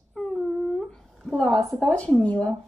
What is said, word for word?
Класс, это очень мило.